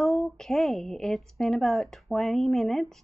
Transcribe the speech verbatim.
Okay, it's been about twenty minutes